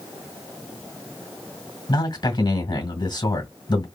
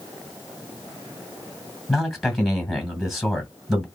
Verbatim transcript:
Not expecting anything of this sort, the